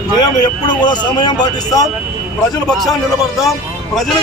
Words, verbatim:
మేము ఎప్పుడు కూడా సమయం పాటిస్తాం, ప్రజల పక్షాన్ని నిలబడతాం. ప్రజల